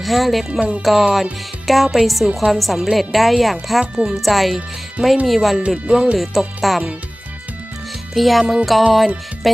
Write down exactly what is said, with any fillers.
ห้าเล็บมังกรก้าวไปสู่ความสำเร็จได้อย่างภาคภูมิใจไม่มีวันหลุดร่วงหรือตกต่ำพญามังกรเป็น